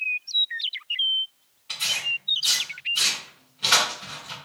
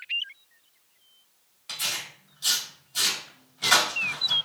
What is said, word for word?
(no speech)